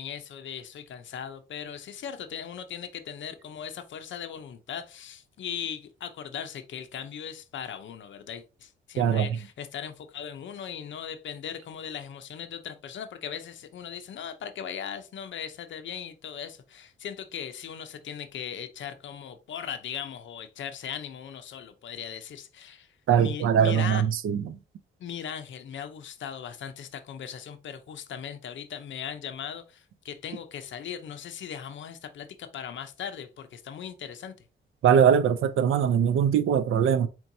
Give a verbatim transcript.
en eso de estoy cansado, pero sí es cierto, te- uno tiene que tener como esa fuerza de voluntad y acordarse que el cambio es para uno, ¿verdad? Y Claro, siempre estar enfocado en uno y no depender como de las emociones de otras personas, porque a veces uno dice, no, para que vayas, no, hombre, estate bien y todo eso. Siento que si uno se tiene que echar como porras, digamos, o echarse ánimo uno solo, podría decirse. tal Mi- cual, hermano, Mira, sí. Mira, Ángel, me ha gustado bastante esta conversación, pero justamente ahorita me han llamado que tengo que salir. No sé si dejamos esta plática para más tarde, porque está muy interesante. Vale, vale, perfecto, hermano, no hay ningún tipo de problema.